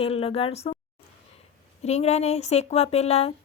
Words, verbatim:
તેલ લગાડશું. રીંગણાને શેકવા પહેલાં